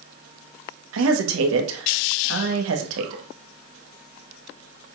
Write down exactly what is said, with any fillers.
I hesitated. I hesitated.